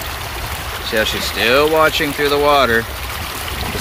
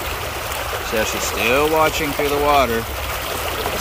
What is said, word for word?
See how she's still watching through the water.